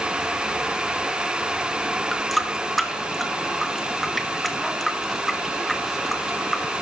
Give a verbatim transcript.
(no speech)